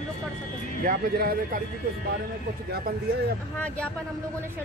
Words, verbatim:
लोग कर सके। क्या आपने जिलाधिकारी जी को इस बारे में कुछ ज्ञापन दिया है? हाँ, ज्ञापन हम लोगों ने